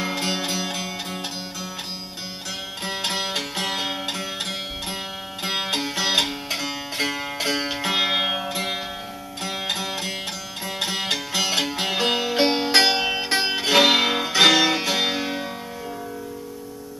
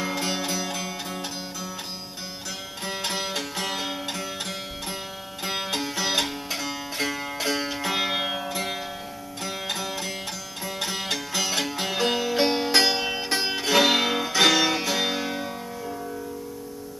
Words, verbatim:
(no speech)